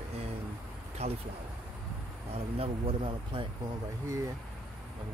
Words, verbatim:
and cauliflower. I have another watermelon plant growing right here.